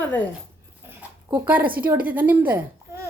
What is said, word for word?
ಅದು cooker city ಹೊಡಿತೈತೆ ನಿಮ್ದು?